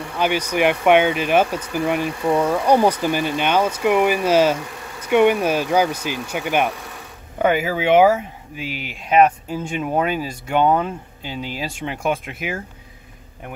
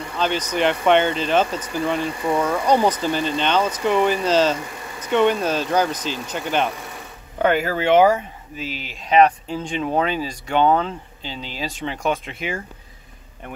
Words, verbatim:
Obviously I fired it up. It's been running for almost a minute now. Let's go in the let's go in the driver's seat and check it out. Alright, here we are. The half engine warning is gone in the instrument cluster here.